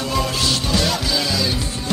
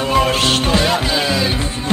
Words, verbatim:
Steuer, äh,